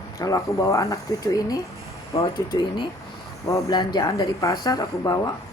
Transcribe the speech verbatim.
Kalau aku bawa anak cucu ini, bawa cucu ini, bawa belanjaan dari pasar, aku bawa,